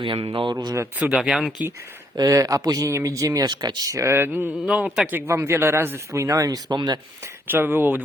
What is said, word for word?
no, różne cudawianki, a później nie mieć gdzie mieszkać. No, tak jak wam wiele razy wspominałem i wspomnę, trzeba było